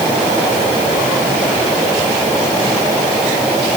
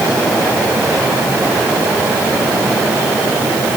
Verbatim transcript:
(no speech)